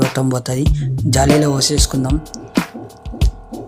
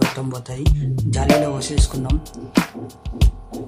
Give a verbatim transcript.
మొత్తం పోతుంది. జాలీలో పోసేసుకుందాం.